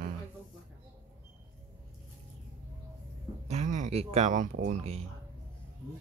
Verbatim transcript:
ហ្នឹងគេកាបងប្អូនគេ